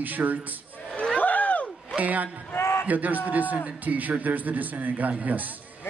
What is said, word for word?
T-shirts. And yeah, there's the Descendant T-shirt. There's the Descendant guy. Yes.